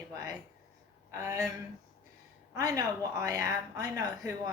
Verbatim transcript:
Anyway, um, I know what I am. I know who